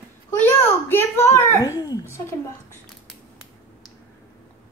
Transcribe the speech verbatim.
Julio, give our second box.